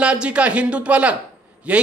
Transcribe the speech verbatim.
नाथ जी का हिंदुत्व अलग, यही